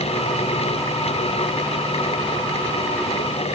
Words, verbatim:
(no speech)